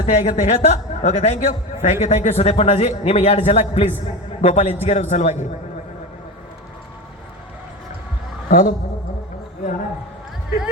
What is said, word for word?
ಆಗಿರುತ್ತೆ ಹೇಳ್ತಾ okay thank you thank you thank you ಸುದೇಪಣ್ಣಾಜಿ ನಿಮಗೆ ಎರಡು ಜಲ ಪ್ಲೀಸ್ ಗೋಪಾಲ್ ಎಂಚಿಗೆರ ಸಲುವಾಗಿ. ಹಲೋ